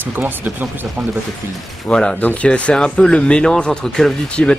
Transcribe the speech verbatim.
On commence de plus en plus à prendre de Battlefield. Voilà, donc euh, c'est un peu le mélange entre Call of Duty et Battlefield.